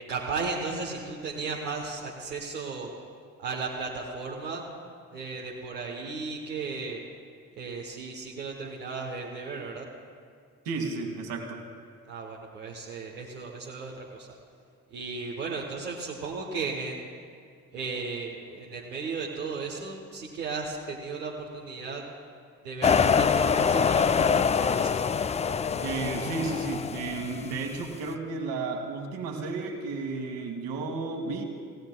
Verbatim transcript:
Capaz entonces si tú tenías más acceso a la plataforma, eh, de por ahí que eh, sí, sí que lo terminabas de, de ver, ¿verdad? Sí, sí, sí, exacto. Ah, bueno, pues eh, eso, eso es otra cosa. Y bueno, entonces supongo que en, eh, en el medio de todo eso sí que has tenido la oportunidad de ver bastante televisión. Eh, sí, sí, sí. Eh, de hecho, creo que la última serie que yo vi